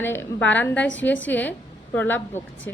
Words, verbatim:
মানে বারান্দায় শুয়ে শুয়ে প্রলাপ বকছে।